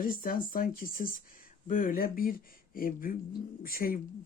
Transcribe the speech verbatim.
Sen sanki siz böyle bir e, şey